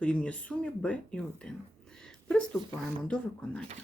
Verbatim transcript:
дорівнює сумі b і один. Приступаємо до виконання.